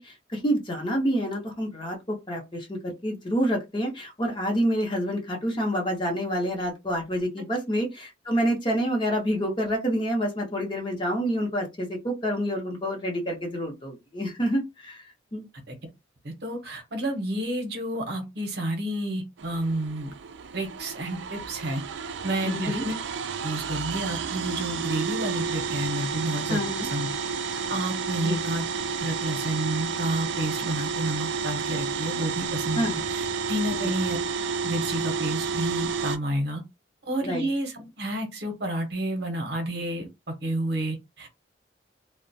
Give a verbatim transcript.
कहीं जाना भी है ना तो हम रात को प्रिपरेशन करके ज़रूर रखते हैं और आज ही मेरे हस्बैंड खाटू श्याम बाबा जाने वाले हैं रात को आठ बजे की बस में, तो मैंने चने वगैरह भिगो कर रख दिए हैं, बस मैं थोड़ी देर में जाऊँगी, उनको अच्छे से कुक करूँगी और उनको रेडी करके ज़रूर दूँगी। हुँ, बात है, क्या बात है। तो मतलब ये जो आपकी सारी अम, ट्रिक्स एंड टिप्स हैं, मैं हुँ, हुँ। डेफ़िनेटली यूज़ करूँगी। आपकी वो जो ग्रेवी वाली ट्रिक है, मेरे को बहुत ज़्यादा हाँ, पसंद है। आप जी। नहीं बात अदरक लहसुन का पेस्ट बना के नमक डाल के रखिए, वो भी पसंद हाँ, है। कहीं न जी, कहीं मिर्ची का पेस्ट भी काम आएगा। और राइट। ये सब हैक्स जो पराठे बना आधे पके हुए